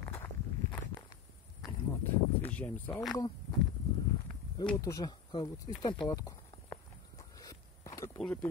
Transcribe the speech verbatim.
Вот, съезжаем за угол. И вот уже, вот, и ставим палатку. Так уже